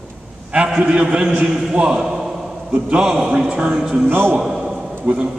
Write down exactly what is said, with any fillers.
After the avenging flood, the dove returned to Noah with an